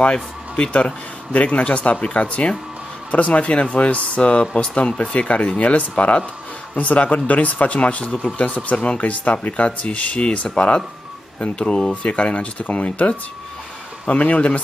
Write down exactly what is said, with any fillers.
Live, Twitter, direct în această aplicație, fără să mai fie nevoie să postăm pe fiecare din ele separat. Însă dacă dorim să facem acest lucru, putem să observăm că există aplicații și separat pentru fiecare din aceste comunități. Meniul de mesaj